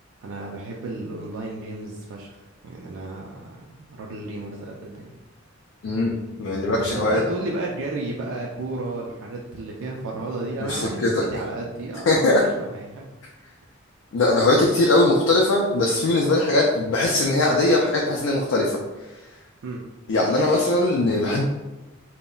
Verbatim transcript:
انا بحب الاونلاين جيمز فشخ، يعني انا راجل جيمر زي قد الدنيا. امم ما يجيلكش بس انت هوايات؟ تقول لي بقى جري بقى كوره الحاجات اللي فيها فرهده دي، مش انا قصتي سكتك. على قدي، اه ما بجيش معايا فاهم. لا انا هواياتي كتير قوي مختلفه، بس في بالنسبه لي حاجات بحس ان هي عاديه وحاجات بحس ان هي مختلفه. امم. يعني انا مثلا بحب